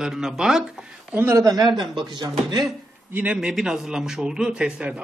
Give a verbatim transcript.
bak. Onlara da nereden bakacağım yine? Yine M E B'in hazırlamış olduğu testlerde.